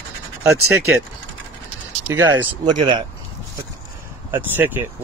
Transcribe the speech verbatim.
a ticket. You guys, look at that. A ticket.